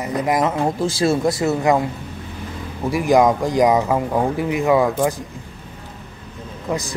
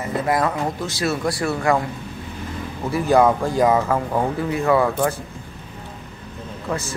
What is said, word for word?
Người ta hút túi xương có xương không, hủ tiếu giò có giò không, còn hủ tiếu Mỹ Tho có có xương.